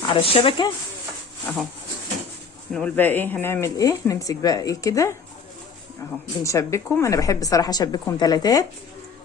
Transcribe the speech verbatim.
على الشبكه اهو. نقول بقى ايه هنعمل ايه، نمسك بقى ايه كده اهو بنشبكهم. انا بحب صراحه اشبكهم ثلاثات